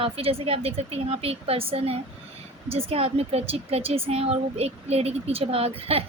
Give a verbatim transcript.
काफ़ी जैसे कि आप देख सकते हैं यहाँ पे एक पर्सन है जिसके हाथ में क्रची क्रचेस हैं और वो एक लेडी के पीछे भाग रहा है।